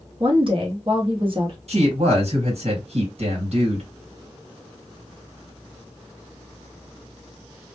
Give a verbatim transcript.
One day, while he was out... She it was who had said, "Heap damn dude."